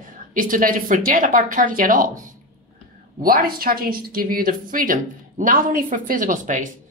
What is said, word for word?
is to let you forget about charging at all. Wireless charging should give you the freedom not only for physical space,